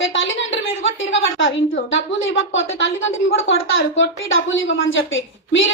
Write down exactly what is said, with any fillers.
తల్లిదండ్రుల మీద కూడా తిరగబడతారు. ఇంట్లో డబ్బులు ఇవ్వకపోతే తల్లిదండ్రులు కూడా కొడతారు, కొట్టి డబ్బులు ఇవ్వమని చెప్పి. మీరు